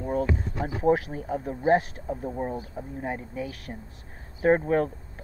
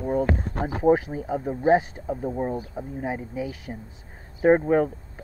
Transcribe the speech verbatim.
world, unfortunately, of the rest of the world, of the United Nations. Third world